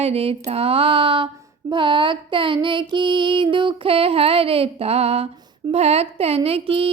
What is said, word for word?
हरता, भक्तन की दुख हरता, भक्तन की